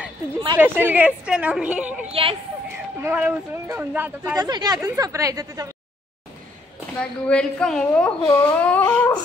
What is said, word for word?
Special guest आहे ना मी. Yes, मग मला उचलून घेऊन जा. तुझ्यासाठी अजून सरप्राईज आहे तुझ्या. वेलकम. ओ हो